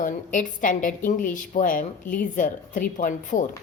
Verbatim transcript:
eighth Standard English poem Leisure three point four.